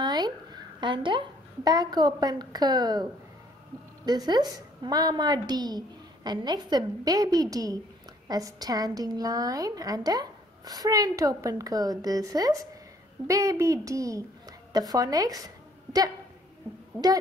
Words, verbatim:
line and a back open curve. This is Mama D. And next the baby D. A standing line and a front open curve. This is baby D. The phonics D, D,